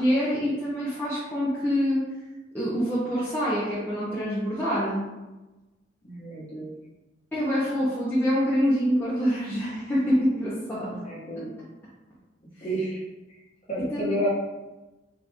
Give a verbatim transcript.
colher e também faz com que eh, o vapor saia, que é para não transbordar. Ai, meu Deus. É bem fofo, tipo, é um caranguinho cor de laranja. É bem engraçado. Ai, meu Deus. Fixe. E Quando, quando eu também,